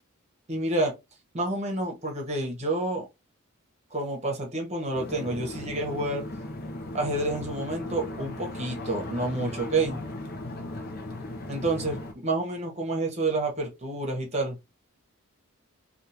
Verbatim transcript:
Y mira, más o menos, porque ok, yo como pasatiempo no lo tengo. Yo sí llegué a jugar ajedrez en su momento, un poquito, no mucho, ok. Entonces, más o menos, ¿cómo es eso de las aperturas y tal?